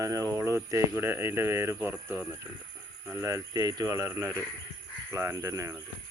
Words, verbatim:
ഓള് കുത്തിയായി കൂടെ അതിൻ്റെ വേര് പുറത്ത് വന്നിട്ടുണ്ട്. നല്ല ഹെൽത്തി ആയിട്ട് വളരുന്ന ഒരു പ്ലാന്റ് തന്നെയാണിത്.